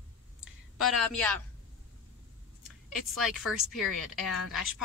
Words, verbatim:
But um yeah, it's like first period, and I should probably